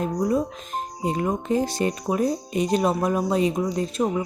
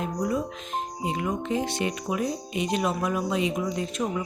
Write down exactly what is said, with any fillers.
এগুলো এগুলোকে সেট করে এই যে লম্বা লম্বা এগুলো দেখছো ওগুলো